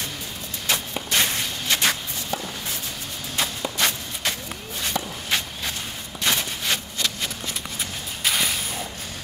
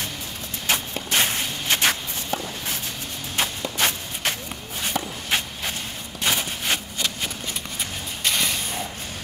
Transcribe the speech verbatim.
(no speech)